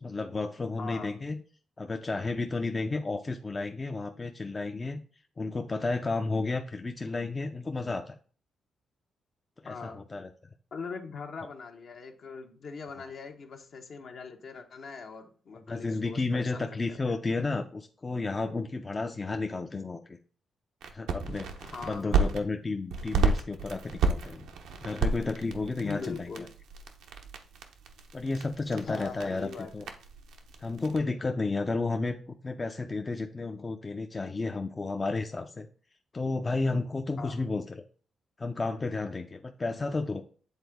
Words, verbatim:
मतलब work from home नहीं हाँ। देंगे। अगर चाहे भी तो नहीं देंगे, ऑफिस बुलाएंगे, वहां पे चिल्लाएंगे। उनको पता है काम हो गया फिर भी चिल्लाएंगे, उनको मजा आता है। तो ऐसा हाँ, होता रहता है। मतलब एक ढर्रा बना लिया है, एक जरिया बना हाँ। लिया है कि बस ऐसे ही मजा लेते रहना है और वरना कलीग्स को बस जिंदगी में जो परेशान करते तकलीफें रहना है। होती है ना, उसको यहाँ उनकी भड़ास यहाँ निकालते हैं वहां के अपने बंदों के हाँ, ऊपर, अपने टीम टीममेट्स के ऊपर आकर निकालते हैं। घर में कोई तकलीफ होगी तो यहाँ चिल्लाएंगे बिल्कुल। आके। पर ये सब तो चलता हाँ रहता है हाँ, यार, यही अपने बात तो। है। हमको कोई दिक्कत नहीं है अगर वो हमें उतने पैसे दे दे जितने उनको देने चाहिए हमको हमारे हिसाब से। तो भाई हमको तुम कुछ भी हाँ, बोलते रहो, हम काम पे ध्यान देंगे, बट पैसा तो दो।